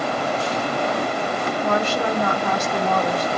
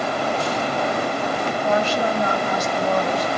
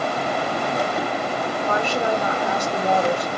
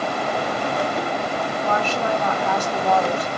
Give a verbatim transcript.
Why should I not pass the waters?